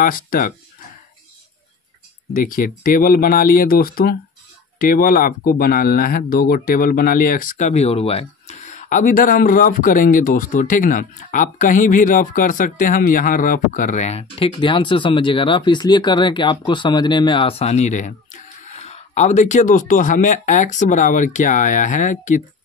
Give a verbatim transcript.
अष्टक। देखिए टेबल बना लिए दोस्तों, टेबल आपको बनाना है, दो गो टेबल बना लिया एक्स का भी और वाई। अब इधर हम रफ करेंगे दोस्तों, ठीक ना। आप कहीं भी रफ कर सकते हैं, हम यहाँ रफ कर रहे हैं, ठीक। ध्यान से समझिएगा, रफ इसलिए कर रहे हैं कि आपको समझने में आसानी रहे। अब देखिए दोस्तों, हमें x बराबर क्या आया है कि